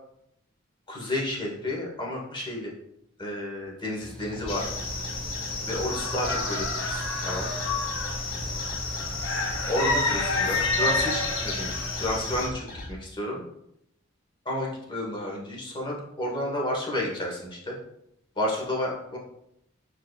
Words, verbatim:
Kuzey şeridi ama şeyli, eee, deniz denizi var ve orası daha çok böyle turistik falan. Orada da turistim var. Fransa hiç gitmedim. Fransa'ya ben de çok gitmek istiyorum ama gitmedim daha önce hiç. Sonra oradan da Varşova'ya geçersin işte. Varşova'da var